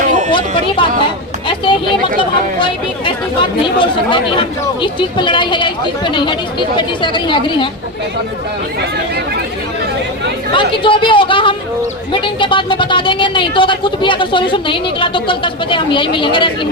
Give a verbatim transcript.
बहुत बड़ी बात है। ऐसे ही मतलब हम कोई भी ऐसी बात नहीं बोल सकते कि हम इस चीज पे लड़ाई है या इस चीज पे नहीं है, इस चीज पे डिसएग्री एग्री है। बाकी जो भी होगा हम मीटिंग के बाद में बता देंगे, नहीं तो अगर कुछ भी अगर सॉल्यूशन नहीं निकला तो कल दस बजे हम यही मिलेंगे।